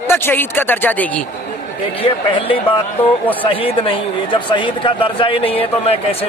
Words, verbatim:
तक शहीद का दर्जा देगी? देखिए, पहली बात तो वो शहीद नहीं हुई। जब शहीद का दर्जा ही नहीं है तो मैं कैसे